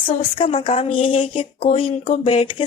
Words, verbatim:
सो उसका मकाम ये है कि कोई इनको बैठ के